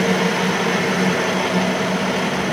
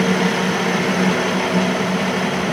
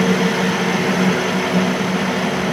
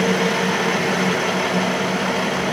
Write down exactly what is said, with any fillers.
(no speech)